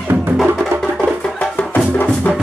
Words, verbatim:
(no speech)